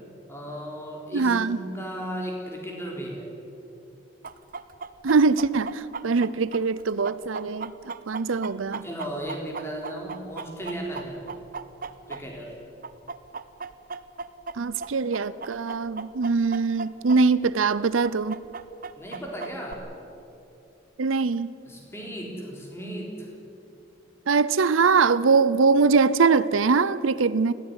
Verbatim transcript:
अ, हाँ। इसका एक क्रिकेटर भी है। अच्छा, पर क्रिकेट तो बहुत सारे हैं, अब कौन सा होगा? चलो एक भी बता देता हूँ, ऑस्ट्रेलिया का है क्रिकेटर। ऑस्ट्रेलिया का? हम्म, नहीं पता, आप बता दो। नहीं पता क्या? नहीं। Smith Smith. अच्छा हाँ, वो वो मुझे अच्छा लगता है हाँ क्रिकेट में।